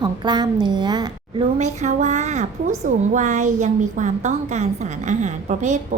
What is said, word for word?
ของกล้ามเนื้อรู้ไหมคะว่าผู้สูงวัยยังมีความต้องการสารอาหารประเภทโปร